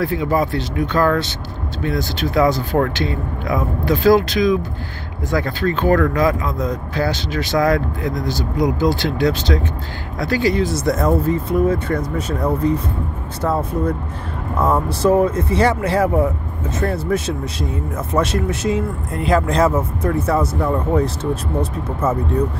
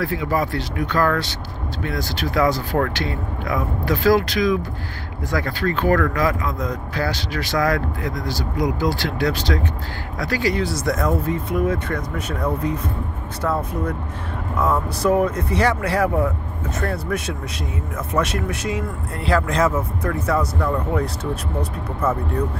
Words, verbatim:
Thing about these new cars, to me this is a two thousand fourteen, um, the fill tube is like a three-quarter nut on the passenger side, and then there's a little built-in dipstick. I think it uses the L V fluid, transmission L V style fluid. Um, so if you happen to have a, a transmission machine, a flushing machine, and you happen to have a thirty thousand dollar hoist, which most people probably do,